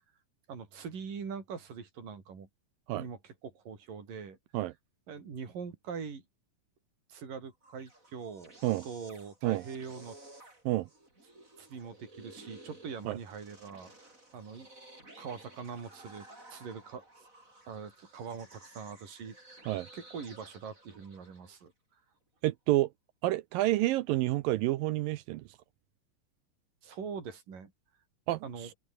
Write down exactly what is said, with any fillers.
あの釣りなんかする人なんかも、はい、にも結構好評で、はい、日本海津軽海峡と太平洋の釣りもできるし、うん、ちょっと山に入れば、はい、あの川魚も釣れる、釣れるかあ川もたくさんあるし、はい、結構いい場所だっていうふうに言われます。えっと、あれ、太平洋と日本海両方に面してるんですか？そうですね。あ、あの